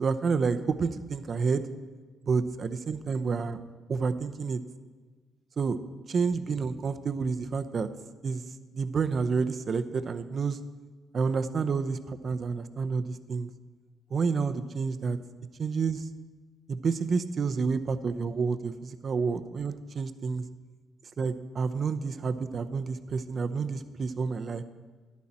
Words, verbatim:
So we're kind of like hoping to think ahead, but at the same time we're overthinking it. So change being uncomfortable is the fact that is the brain has already selected and it knows I understand all these patterns, I understand all these things. But when you now want to change that, it changes it basically steals away part of your world, your physical world. When you want to change things, it's like I've known this habit, I've known this person, I've known this place all my life.